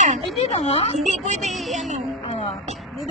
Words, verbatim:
Hindi naman. Hindi pwede, ano. Oo.